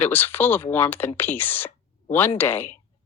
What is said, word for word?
It was full of warmth and peace. One day,